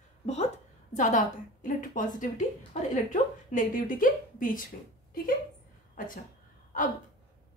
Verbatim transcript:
बहुत ज़्यादा आता है इलेक्ट्रोपॉजिटिविटी और इलेक्ट्रोनेगेटिविटी के बीच में, ठीक है। अच्छा, अब